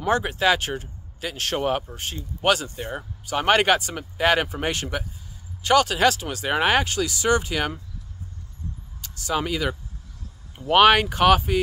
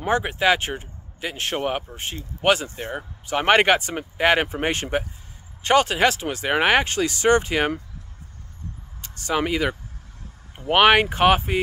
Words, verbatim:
Margaret Thatcher didn't show up, or she wasn't there, so I might have got some of that information, but Charlton Heston was there, and I actually served him some either wine, coffee,